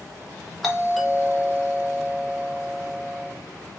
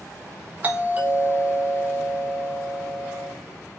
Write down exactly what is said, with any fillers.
(no speech)